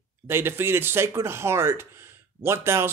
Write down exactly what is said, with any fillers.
They defeated Sacred Heart one thousand